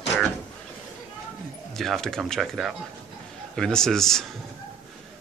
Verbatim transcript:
there. You have to come check it out. I mean, this is